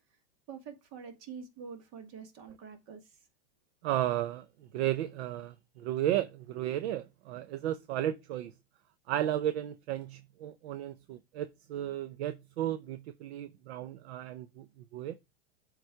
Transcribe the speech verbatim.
Perfect for a cheese board for just on crackers. Uh, Gruyere, uh, Gruyere, Gruyere uh, is a solid choice. I love it in French o- onion soup. It's uh, gets so beautifully brown uh, and goo- gooey.